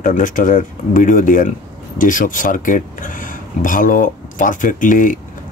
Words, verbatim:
ট্রানজিস্টরের video দিয়েন যেসব circuit ভালো পারফেক্টলি